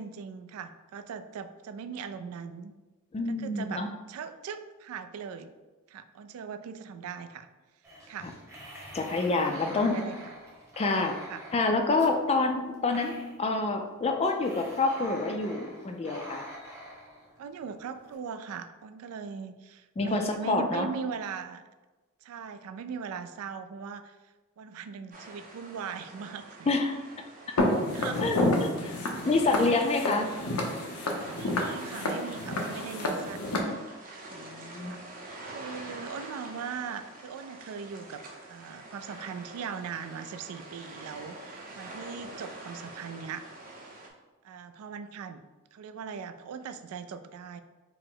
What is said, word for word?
จริง ๆ ค่ะ ก็จะ จะ จะไม่มีอารมณ์นั้น กอื็คือจะแม บเนาบ ะ ช ชึบ หายไปเลย ค่ะ อ้นเชื่อว่าพี่จะทำได้ค่ะ ค่ะ ค่ะ จะพยายาม มันต้อง ได้เลยค่ะ ค่ะ ค่ะ ค่ะ แล้วก็ตอน ตอนนั้น เอ่อ แล้วอ้นอยู่กับครอบครัว หรือว่าอยู่คนเดียวคะ? อ้นอยู่กับครอบครัวค่ะ อ้นก็เลยไมมีค่ นซัปไมพ่ ไมอร์ตเ่นาะ มีเวลา ใช่ค่ะ ไม่มีเวลาเศร้า เพราะว่าวัน ๆ หนึ่งชีวิตวุ่นวาย มากเลย ค่ะ มีสัตว์เลี้ยงไหมคะ? ไม่ค่ะ ไม่มีค่ะ อ้นไม่ได้เลี้ยงสัตว์ค่ะ ค่ะ คืออ้นมองว่า คืออ้นน่ะเคยอยู่กับ อ่า ความสัมพันธ์ที่ยาวนานมา สิบสี่ ปี แล้ววันที่จบความสัมพันธ์เนี้ย อ่า พอมันผ่าน เขาเรียกว่าอะไรอะ พออ้นตัดสินใจจบได้